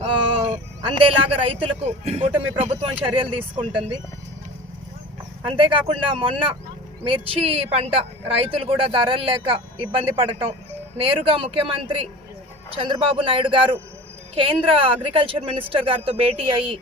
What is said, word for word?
అందేలాగా రైతులకు కూటమి ప్రభుత్వం చర్యలు తీసుకుంటుంది. అంతేకాకుండా మొన్న మిర్చి పంట రైతులు కూడా ధరలు లేక ఇబ్బంది పడటం, నేరుగా ముఖ్యమంత్రి చంద్రబాబు నాయుడు గారు కేంద్ర అగ్రికల్చర్ మినిస్టర్ గారితో భేటీ అయ్యి